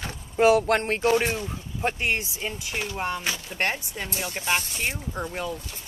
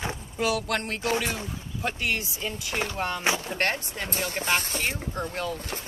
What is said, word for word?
we'll when we go to put these into um, the beds, then we'll get back to you, or we'll